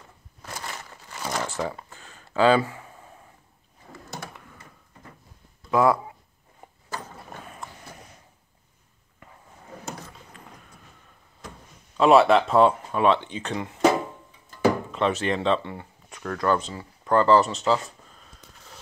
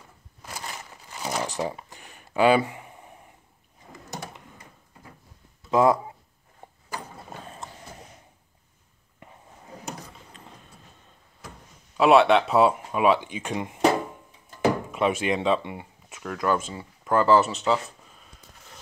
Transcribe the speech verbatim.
That's that. Um, but I like that part. I like that you can close the end up and screwdrivers and pry bars and stuff.